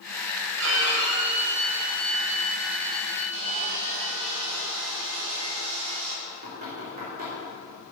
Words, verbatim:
(no speech)